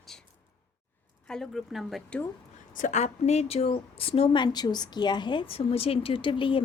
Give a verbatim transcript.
Hello group number two. सो आपने जो snowman choose किया है, सो so मुझे इंट्यूटिवली ये